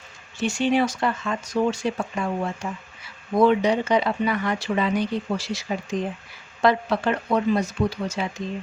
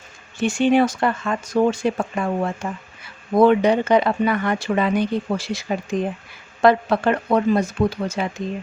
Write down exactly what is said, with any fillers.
किसी ने उसका हाथ जोर से पकड़ा हुआ था। वो डर कर अपना हाथ छुड़ाने की कोशिश करती है, पर पकड़ और मजबूत हो जाती है।